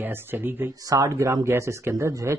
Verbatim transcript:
Gas चली गई। साठ ग्राम गैस इसके अंदर जो है